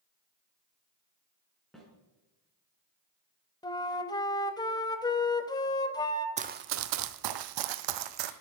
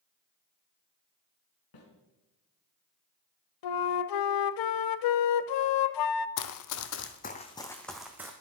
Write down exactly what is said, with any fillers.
(no speech)